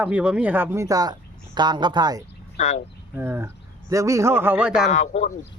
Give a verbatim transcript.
พี่บ่มีครับมีแต่กลางกับไทยเออเรียกวิ่งเข้าเขาว่าอาจารย์